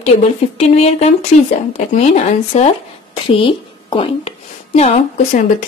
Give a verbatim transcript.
table fifteen where come threes are. That means answer three coin. Now question number three.